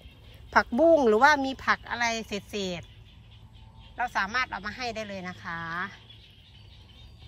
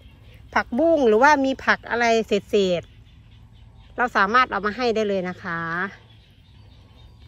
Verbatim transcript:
ผักบุ้งหรือว่ามีผักอะไรเศษๆเราสามารถเอามาให้ได้เลยนะคะ